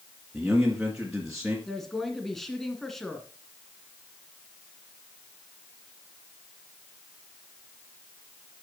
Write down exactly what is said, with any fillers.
The young inventor did the same. There's going to be shooting for sure.